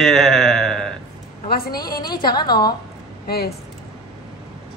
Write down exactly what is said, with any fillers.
Yeah. Awas ini ini jangan oh. Guys.